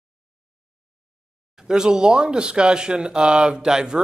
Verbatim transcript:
There's a long discussion of diversity